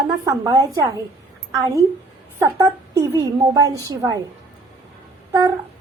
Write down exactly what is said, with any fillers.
सांभाळायचे आहे आणि सतत टी व्ही मोबाईल शिवाय तर